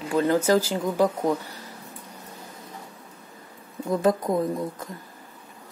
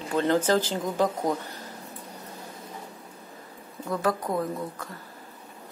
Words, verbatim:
больно. Вот это очень глубоко. Глубоко иголка.